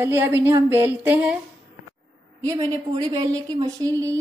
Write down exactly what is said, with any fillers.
चलिए अब इन्हें हम बेलते हैं। ये मैंने पूड़ी बेलने की मशीन ली